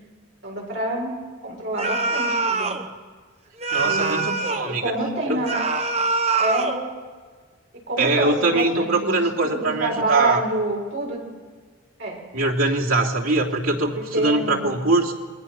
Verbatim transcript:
Então dá pra controlar bastante. Nossa, muito bom, amiga. Como tem eu... nada. É, e como é eu também tô procurando coisa pra me ajudar. Tudo. É. Me organizar, sabia? Porque eu tô estudando pra concurso.